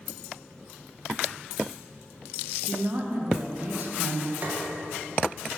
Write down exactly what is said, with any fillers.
Do not neglect